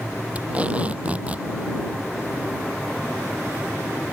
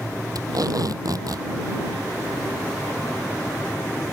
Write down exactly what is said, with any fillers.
(no speech)